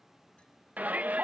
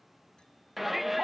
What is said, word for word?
(no speech)